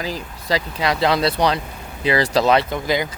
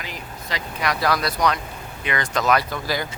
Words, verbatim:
Second countdown on this one. Here's the lights over there.